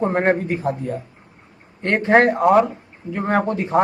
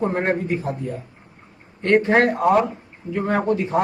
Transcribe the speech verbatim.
को मैंने अभी दिखा दिया। एक है और जो मैं आपको दिखा